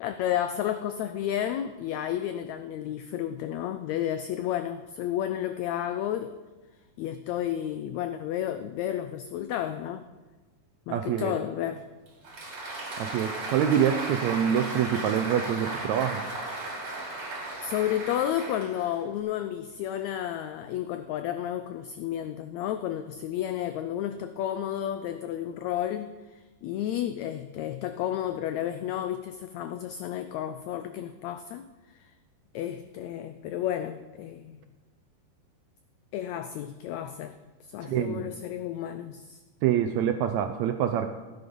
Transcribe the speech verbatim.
Claro, de hacer las cosas bien y ahí viene también el disfrute, ¿no? De decir, bueno, soy bueno en lo que hago y estoy, bueno, veo, veo los resultados, ¿no? Más que todo, ver. Así es. ¿Cuáles dirías que son los principales retos de tu trabajo? Sobre todo cuando uno ambiciona incorporar nuevos conocimientos, ¿no? Cuando se viene, cuando uno está cómodo dentro de un rol y este, está cómodo, pero a la vez no, ¿viste? Esa famosa zona de confort que nos pasa. Este, pero bueno, eh, es así que va a ser. Así somos los seres humanos. Sí, suele pasar, suele pasar